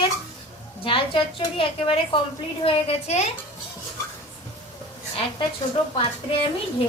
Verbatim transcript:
ঝাল চচ্চড়ি একেবারে কমপ্লিট হয়ে গেছে। একটা ছোট পাত্রে আমি ঢেলে